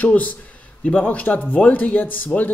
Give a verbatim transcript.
Schuss. Die Barockstadt wollte jetzt, wollte